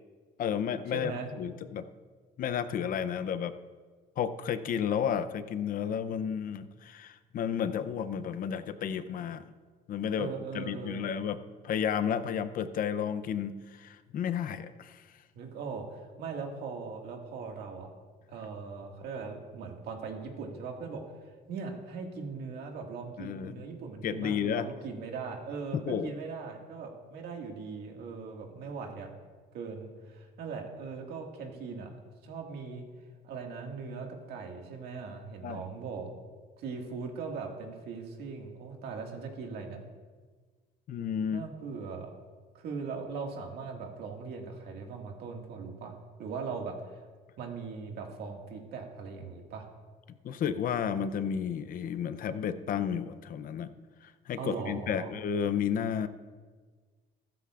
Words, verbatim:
เออไม่ไม่ได้ใช่ไหมนับถือแบบไม่นับถืออะไรนะแต่แบบพอเคยกินแล้วอ่ะเคยกินเนื้อแล้วมันมันเหมือนจะอ้วกมันแบบมันอยากจะตีออกมามันไม่ได้เออแบบเออเออ จะบิดหรืออะไรแบบพยายามแล้วพยายามเปิดใจลองกินไม่ได้อ่ะนึกออกไม่แล้วพอแล้วพอเราอ่ะเออเขาเรียกอะไรเหมือนตอนไปญี่ปุ่นใช่ป่ะเพื่อนบอกเนี่ยให้กินเนื้อแบบลองเออกินเนื้อญี่ปุ่นมันเกรดดีดีมากเลยนะก็กินไม่ได้เออโอ้โหก็กินไม่ได้ก็แบบไม่ได้อยู่ดีเออแบบไม่ไหวอ่ะเกินนั่นแหละเออแล้วก็แคนทีนอ่ะชอบมีอะไรนะเนื้อกับไก่ใช่ไหมอ่ะเห็นน้องบอกซีฟู้ดก็แบบเป็นฟรีซิ่งโอ้ตายแล้วฉันจะกินอะไรเนี่ย อืน่ามเบื่อคือเราเราสามารถแบบร้องเรียนกับใครได้บ้างมาต้นพอรู้ปะหรือว่าเราแบบมันมีแบบฟอร์มฟีดแบ็กอะไรอย่างนี้ปะรู้สึกว่ามันจะมีไอ้เหมือนแท็บเล็ตตั้งอยู่แถวนั้นอ่ะให้กดเอาเหรอฟีดแบ็กเออมีหน้า